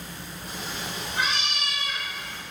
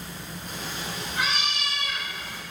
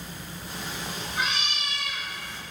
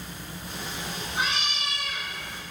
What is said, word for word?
(no speech)